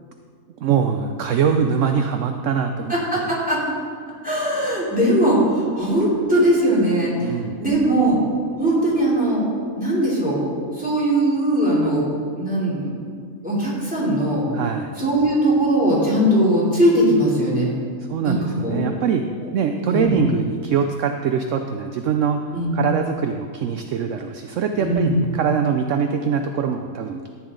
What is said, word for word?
もう通う沼にはまったなと思って。でも、ほんとですよね。うん。でも、ほんとにあの、なんでしょう、そういうあの、なんお客さんのはい。そういうところをちゃんとついてきますよね。そうななんんですよね。やっかこぱりね、トう、レーニングうん。に気を使ってる人っていうのは、自分のうん。体づくりも気にしてるだろうし、それってやっぱり体の見た目的なところも多分